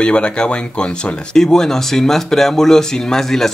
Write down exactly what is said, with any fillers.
llevar a cabo en consolas. Y bueno, sin más preámbulos, sin más dilación,